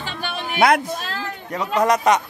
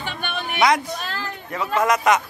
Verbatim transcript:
Mads, di magpahalata.